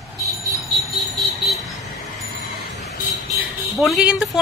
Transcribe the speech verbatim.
বোনকে কিন্তু